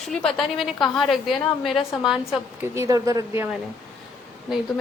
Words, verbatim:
actually पता नहीं मैंने कहाँ रख दिया ना, अब मेरा सामान सब, क्योंकि इधर उधर रख दिया मैंने, नहीं तो